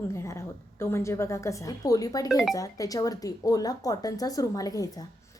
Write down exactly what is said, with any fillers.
घेणार आहोत. तो म्हणजे बघा कसा, पोलीपाट घ्यायचा, त्याच्यावरती ओला कॉटनचाच रुमाल घ्यायचा